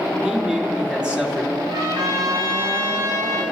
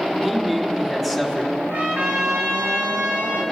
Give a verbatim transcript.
He knew he had suffered